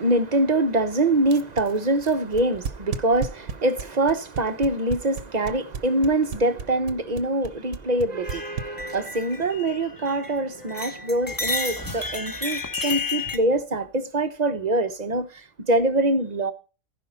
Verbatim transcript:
Nintendo doesn't need thousands of games because its first party releases carry immense depth and you know replayability. A single Mario Kart or Smash Bros, you know, the entry can keep players satisfied for years, you know, delivering long